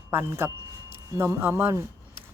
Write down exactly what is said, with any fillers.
ปั่นกับนมอัลมอนด์